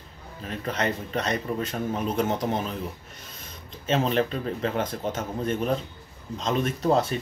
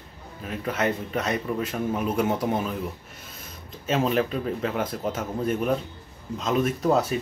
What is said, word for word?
মানে একটু হাই একটু হাই প্রফেশন লোকের মতো মনে হইব। তো এমন ল্যাপটপ ব্যাপার আছে কথা কমো যেগুলোর ভালো দিক তো আছে,